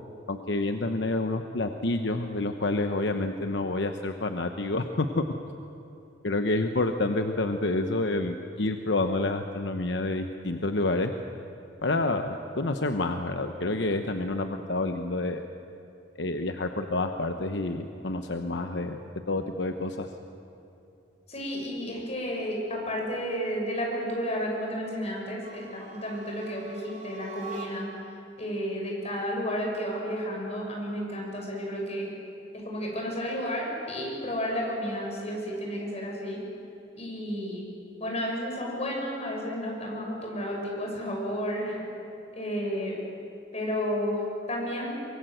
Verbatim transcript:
Aunque bien también hay algunos platillos de los cuales obviamente no voy a ser fanático. Creo que es importante justamente eso, el ir probando la gastronomía de distintos lugares para conocer más, ¿verdad? Creo que es también un apartado lindo de eh, viajar por todas partes y conocer más de, de todo tipo de cosas. Sí, y es que aparte de la cultura, ¿verdad? Como te mencioné antes, está justamente lo que vos dijiste, la comida eh, de cada lugar al que vas viajando. A mí me encanta, o sea, yo creo que es como que conocer el lugar y probar la comida, sí o sí, tiene que ser así. Y bueno, a veces son buenos, a veces no estamos acostumbrados a tipo de sabor, eh, pero también